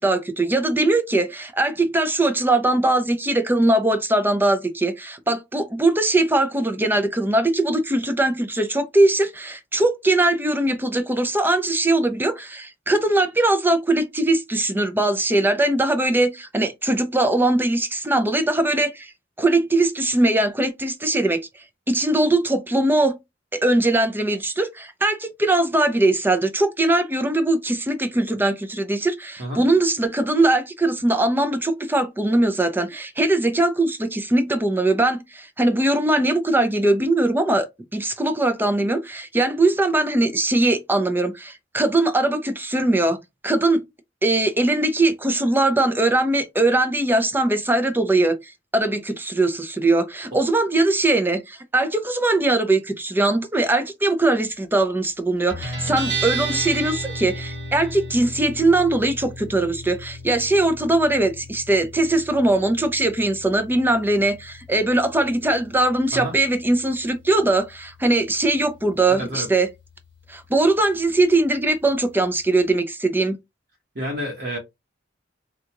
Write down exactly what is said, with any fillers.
daha kötü. Ya da demiyor ki erkekler şu açılardan daha zeki de kadınlar bu açılardan daha zeki. Bak bu burada şey farkı olur genelde kadınlarda ki bu da kültürden kültüre çok değişir. Çok genel bir yorum yapılacak olursa ancak şey olabiliyor. Kadınlar biraz daha kolektivist düşünür bazı şeylerde. Hani daha böyle hani çocukla olan da ilişkisinden dolayı daha böyle kolektivist düşünmeye, yani kolektivist de şey demek, içinde olduğu toplumu öncelendirmeyi düşünür. Erkek biraz daha bireyseldir. Çok genel bir yorum ve bu kesinlikle kültürden kültüre değişir. Hı hı. Bunun dışında kadınla erkek arasında anlamda çok bir fark bulunamıyor zaten. Hele zeka konusunda kesinlikle bulunamıyor. Ben hani bu yorumlar niye bu kadar geliyor bilmiyorum ama bir psikolog olarak da anlayamıyorum. Yani bu yüzden ben hani şeyi anlamıyorum. Kadın araba kötü sürmüyor. Kadın e, elindeki koşullardan, öğrenme öğrendiği yaştan vesaire dolayı arabayı kötü sürüyorsa sürüyor. O zaman ya da şey ne? Erkek o zaman niye arabayı kötü sürüyor, anladın mı? Erkek niye bu kadar riskli davranışta bulunuyor? Sen öyle onu şey demiyorsun ki. Erkek cinsiyetinden dolayı çok kötü araba sürüyor. Ya şey ortada var, evet, işte testosteron hormonu çok şey yapıyor insanı. Bilmem ne e, böyle atarlı gitarlı davranış Aha. yapmaya evet insanı sürüklüyor da hani şey yok burada evet, işte. Evet. Doğrudan cinsiyeti indirgemek bana çok yanlış geliyor demek istediğim. Yani e